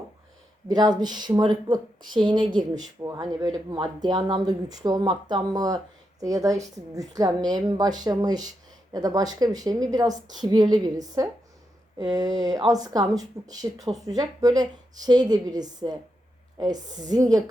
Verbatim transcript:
Biraz bir şımarıklık şeyine girmiş bu. Hani böyle maddi anlamda güçlü olmaktan mı ya da işte güçlenmeye mi başlamış ya da başka bir şey mi? Biraz kibirli birisi. Ee, az kalmış bu kişi toslayacak. Böyle şey de birisi. Ee, sizin yakın